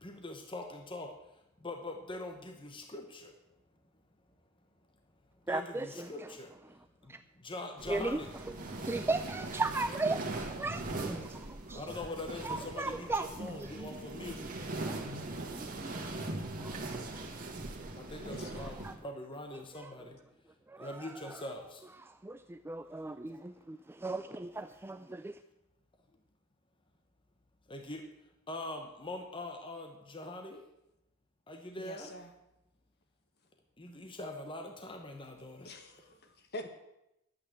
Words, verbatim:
people that's talk and talk, but but they don't give you scripture. They don't give you scripture. John, John. I don't know what that is, but somebody mute your phone. You want for music. I think that's probably, probably Ronnie or somebody. Yeah, mute yourselves. Thank you. Um, Mom, uh, uh, Jahani, are you there? Yes, sir. You, you should have a lot of time right now doing it.